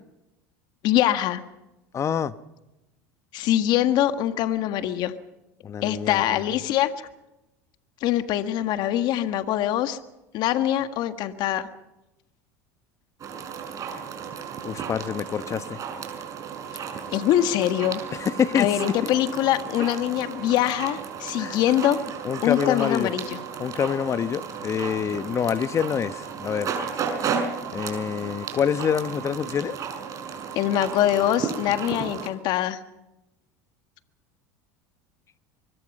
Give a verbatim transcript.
Viaja Ah, siguiendo un camino amarillo. una Está niña. Alicia en el País de las Maravillas, El Mago de Oz, Narnia o Encantada. Uy, parce, me corchaste. ¿Es en serio? A ver, ¿en qué Sí. película una niña viaja siguiendo Un un camino camino amarillo. amarillo? Un camino amarillo. Eh, no, Alicia no es. A ver. eh, ¿cuáles eran las otras opciones? El Mago de Oz, Narnia y Encantada.